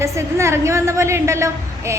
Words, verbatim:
രസം ഇത് ഇറങ്ങി വന്ന പോലെ ഉണ്ടല്ലോ.